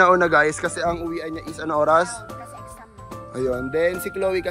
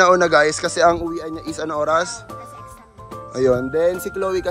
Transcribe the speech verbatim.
Nauna guys kasi ang uwian niya is ano oras? Ayun, then si Chloe